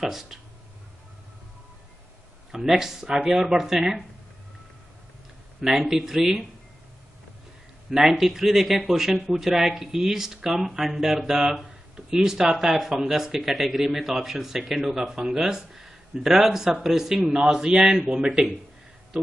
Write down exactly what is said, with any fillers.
First. हम next आगे और बढ़ते हैं। नाइन्टी थ्री नाइन्टी थ्री देखें, क्वेश्चन पूछ रहा है कि ईस्ट कम अंडर द, तो ईस्ट आता है फंगस के कैटेगरी में, तो ऑप्शन सेकेंड होगा fungus. Drug suppressing nausea and vomiting, तो